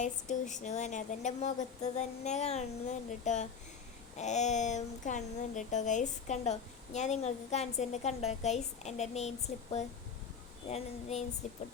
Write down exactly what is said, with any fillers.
ട്യൂഷന് പോകുന്നത് അതെൻ്റെ മുഖത്ത് തന്നെ കാണുന്നുണ്ട് കേട്ടോ കാണുന്നുണ്ട് കേട്ടോ ഗൈസ്. കണ്ടോ, ഞാൻ നിങ്ങൾക്ക് കാണിച്ചതിൻ്റെ കണ്ടോ ഗൈസ് എൻ്റെ നെയിം സ്ലിപ്പ്. ഞാൻ എൻ്റെ നെയിം സ്ലിപ്പ്